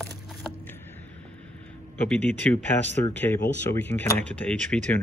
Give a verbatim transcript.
O B D two pass-through cable so we can connect it to H P Tuner.